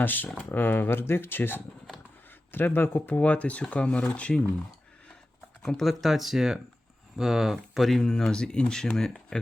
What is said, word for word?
Наш е, вердикт, чи треба купувати цю камеру, чи ні. Комплектація е, порівняно з іншими